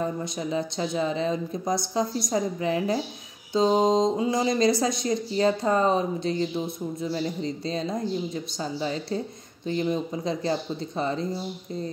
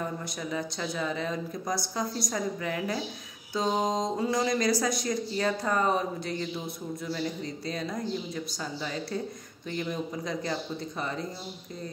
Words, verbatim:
और माशाल्लाह अच्छा जा रहा है और उनके पास काफ़ी सारे ब्रांड हैं। तो उन्होंने मेरे साथ शेयर किया था और मुझे ये दो सूट जो मैंने ख़रीदे हैं ना, ये मुझे पसंद आए थे, तो ये मैं ओपन करके आपको दिखा रही हूँ कि